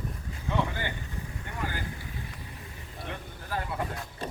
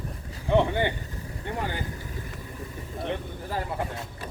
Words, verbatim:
Oh, nee. Helemaal nee. Dat is helemaal gaat.